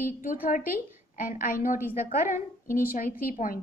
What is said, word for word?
two thirty and I naught is the current, initially three point